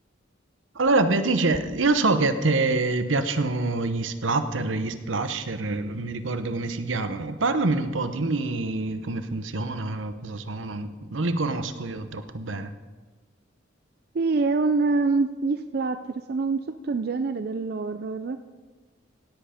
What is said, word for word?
Allora Beatrice, io so che a te piacciono gli splatter, gli splasher, non mi ricordo come si chiamano. Parlamene un po', dimmi come funziona, cosa sono. Non li conosco io troppo bene. Sì, è un, ehm, gli splatter sono un sottogenere dell'horror.